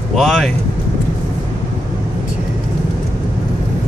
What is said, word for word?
Why?